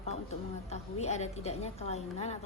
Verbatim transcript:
Untuk mengetahui ada tidaknya kelainan atau